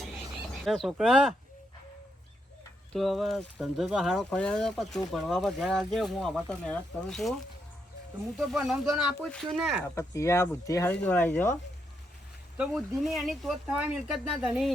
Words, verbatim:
છોકરા તું હવે ધંધો તો સારો ખોલ્યો પણ તું ભણવા પર ધ્યાન આપજે. હું આમાં તો મહેનત કરું છું. હું તો ભણમ તો આપું જ છું ને. પણ ત્યાં બુદ્ધિ સારી દોડાઈ જો તો બુદ્ધિની એની તો જ થવાય મિલકત ના ધણી.